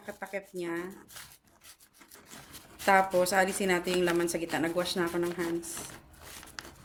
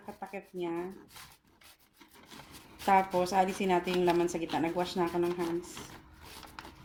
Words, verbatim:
takip niya. Tapos, alisin natin yung laman sa gitna. Nag-wash na ako ng hands.